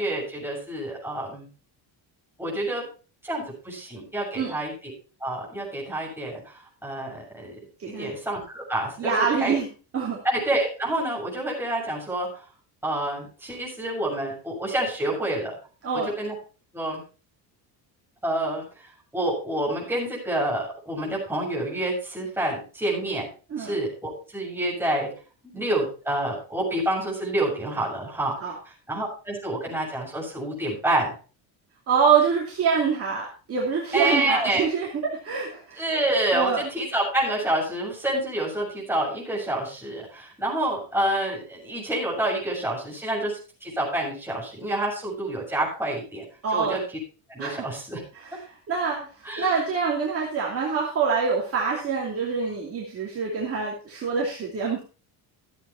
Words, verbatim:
越觉得是，呃，我觉得这样子不行，要给他嗯。一点呃，要给他一点，呃，给他一点上课吧，就是开压力，嗯。哎，对，然后呢，我就会跟他讲说，呃，其实我们我我现在学会了，我就哦。跟他说呃，我我们跟这个我们的朋友约吃饭见面，嗯。是我是约在六呃，我比方说是六点好了哈，好。然后但是我跟他讲说是五点半。哦，就是骗他，也不是骗他，就哎，是是，我就嗯。提早半个小时，甚至有时候提早一个小时，然后，呃，以前有到一个小时，现在就是提早半个小时，因为他速度有加快一点，所以我就哦。提半个小时。那那这样跟他讲，那他后来有发现，就是你一直是跟他说的时间